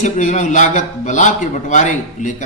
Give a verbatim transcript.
लागत लाभ के बंटवारे लेकर